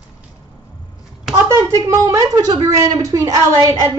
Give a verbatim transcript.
Authentic Moments, which will be ran in between L A and Edmonton.